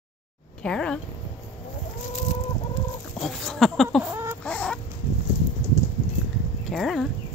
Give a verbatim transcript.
Kara. Kara.